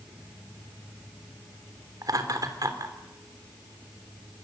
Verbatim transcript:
(no speech)